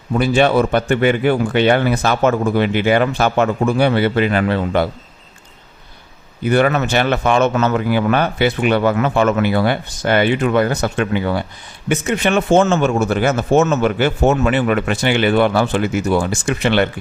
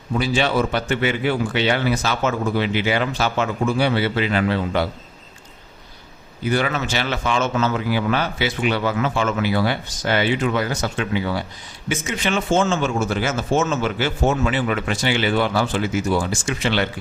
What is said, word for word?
முடிஞ்சால் ஒரு பத்து பேருக்கு உங்கள் கையால் நீங்கள் சாப்பாடு கொடுக்க வேண்டிய நேரம் சாப்பாடு கொடுங்க, மிகப்பெரிய நன்மை உண்டாகும். இதுவரை நம்ம சேனலில் ஃபாலோ பண்ணாமல் இருக்கீங்க அப்படின்னா ஃபேஸ்புக்கில் பார்க்கணுன்னா ஃபாலோ பண்ணிக்கோங்க, யூடியூப் பார்த்தீங்கன்னா சப்ஸ்கிரைப் பண்ணிக்கோங்க. டிஸ்கிரிப்ஷனில் ஃபோன் நம்பர் கொடுத்துருக்கேன், அந்த ஃபோன் நம்பருக்கு ஃபோன் பண்ணி உங்களுடைய பிரச்சனைகள் எதுவாக இருந்தாலும் சொல்லி தீர்த்துக்கோங்க. டிஸ்கிரிப்ஷனில் இருக்குது.